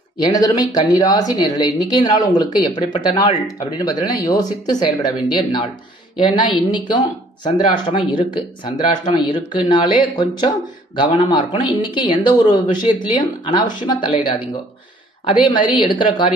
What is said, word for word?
எனதருமை கன்னிராசி நேயர்களே, இன்னைக்கு இந்த நாள் உங்களுக்கு எப்படிப்பட்ட நாள் அப்படின்னு பார்த்தீங்கன்னா யோசித்து செயல்பட வேண்டிய நாள். ஏன்னா இன்னைக்கும் சந்திராஷ்டமம் இருக்கு. சந்திராஷ்டமம் இருக்குனாலே கொஞ்சம் கவனமா இருக்கணும். இன்னைக்கு எந்த ஒரு விஷயத்திலையும் அனாவசியமா தலையிடாதீங்க. அதே மாதிரி எடுக்கிற காரியம்